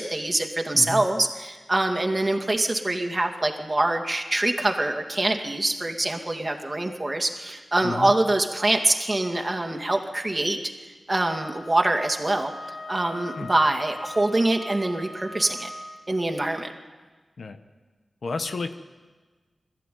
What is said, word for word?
they use it for Mhm. themselves. Um, and then in places where you have like large tree cover or canopies, for example, you have the rainforest, um, Mhm. all of those plants can um, help create um, water as well um, Hmm. by holding it and then repurposing it in the environment. Right. Well, that's really